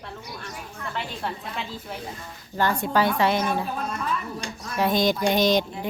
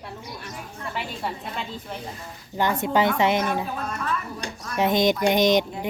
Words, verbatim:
ปลาลูกอ่ะสบายดีก่อนสบายดีช่วยก่อนลาสิไปไซนี่นะจะเหตุจะเหตุ